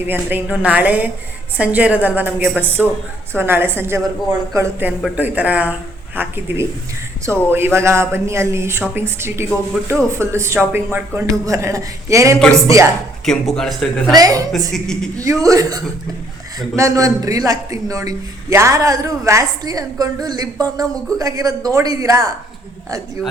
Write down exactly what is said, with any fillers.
ಅಂದರೆ ಇನ್ನು ನಾಳೆ ಸಂಜೆ ಇರೋದಲ್ವ ನಮಗೆ ಬಸ್ಸು. ಸೊ ನಾಳೆ ಸಂಜೆವರೆಗೂ ಒಳ್ಕೊಳ್ಳುತ್ತೆ ಅಂದ್ಬಿಟ್ಟು ಈ ಥರ ಹಾಕಿದ್ದೀವಿ. ಸೊ ಇವಾಗ ಬನ್ನಿ ಅಲ್ಲಿ ಶಾಪಿಂಗ್ ಸ್ಟ್ರೀಟಿಗೆ ಹೋಗ್ಬಿಟ್ಟು ಫುಲ್ ಶಾಪಿಂಗ್ ಮಾಡ್ಕೊಂಡು ಬರೋಣ. ಏನೇನು ಕೊಡಿಸ್ತೀಯಾ? ಕೆಂಪು ಕಾಣಿಸ್ತಾ ಇದ್ದಾರೆ ನಾನು ಒಂದು ರೀಲ್ ಹಾಕ್ತೀನಿ ನೋಡಿ. ಯಾರಾದರೂ ವ್ಯಾಸ್ಲಿನ್ ಅಂದ್ಕೊಂಡು ಲಿಪ್ ಬಾಮ್ನ ಮುಖಕ್ಕೆ ಹಾಕಿರೋದು ನೋಡಿದ್ದೀರಾ? ಅದು